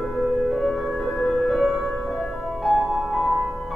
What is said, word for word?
(no speech)